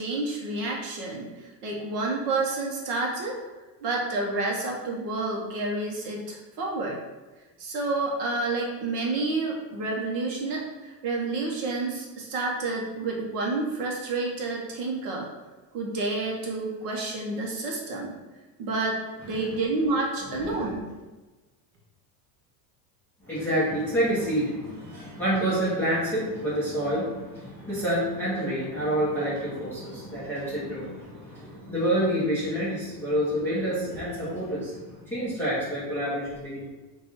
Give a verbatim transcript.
change reaction. Like one person started, but the rest of the world carries it forward. So, uh, like many revolution revolutions started with one frustrated thinker who dared to question the system, but they didn't march alone. Exactly, it's like a seed. One person plants it, but the soil, the sun, and the rain are all collective forces that helps it grow. The world needs visionaries, but also builders and supporters. Change thrives where collaboration begins.